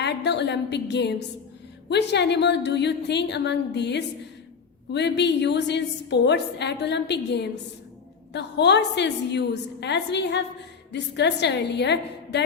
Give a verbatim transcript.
at the Olympic Games. Which animal do you think among these will be used in sports at Olympic Games? The horse is used, as we have discussed earlier that